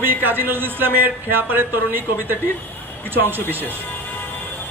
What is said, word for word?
কবি কাজী নজরুল ইসলামের খেয়াপাড়ের তরুণী কবিতাটির কিছু অংশ বিশেষ।